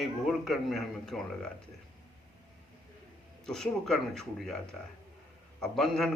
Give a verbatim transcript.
घोर कर्म में हमें क्यों लगाते? तो शुभ कर्म छूट जाता है। अब बंधन